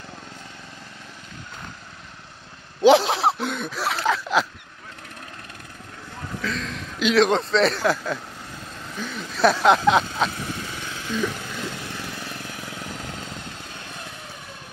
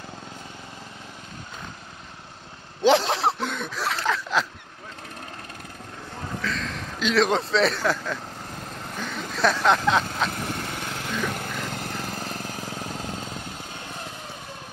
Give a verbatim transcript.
Wow. Il est refait.